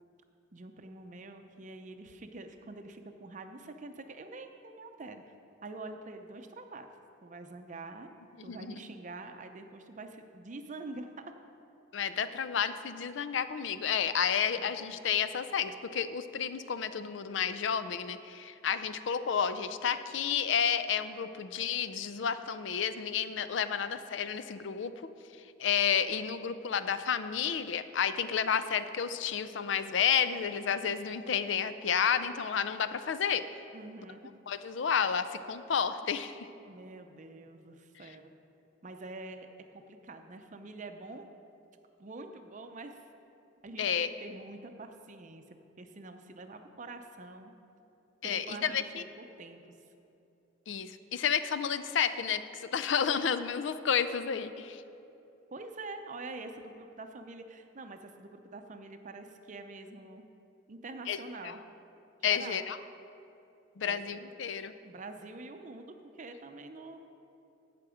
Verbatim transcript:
de um primo meu, que aí ele fica, quando ele fica com raiva, não sei o que, não sei o que, eu nem, nem me altero. Aí eu olho pra ele, dois trabalhos. Tu vai zangar, tu vai me xingar, aí depois tu vai se desangar. Vai dar trabalho se desangar comigo. É, aí a gente tem essas regras, porque os primos, como é todo mundo mais jovem, né? A gente colocou, ó, gente, tá aqui, é, é um grupo de, de zoação mesmo, ninguém leva nada a sério nesse grupo. É, e no grupo lá da família, aí tem que levar a sério porque os tios são mais velhos, eles às vezes não entendem a piada, então lá não dá pra fazer. Uhum. Não pode zoar, lá se comportem. Meu Deus do céu. Mas é, é complicado, né? Família é bom, muito bom, mas a gente é. tem que ter muita paciência, porque senão se levar pro coração, é, e também que por tempos. Isso. E você vê que só muda de C E P, né? Porque você tá falando as mesmas coisas aí. Pois é, olha essa do grupo da família. Não, mas essa do grupo da família parece que é mesmo internacional. É, é geral. Brasil inteiro. Brasil e o mundo, porque também não...